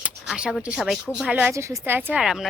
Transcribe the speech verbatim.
আশা করছি সবাই খুব ভালো আছে, সুস্থ আছে, আর আমরা